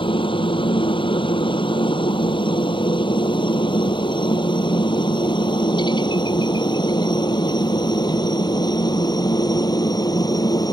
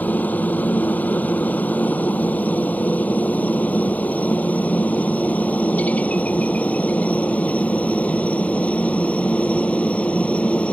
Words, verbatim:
(no speech)